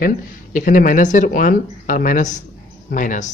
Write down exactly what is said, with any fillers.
এখানে মাইনাসের ওয়ান আর minus minus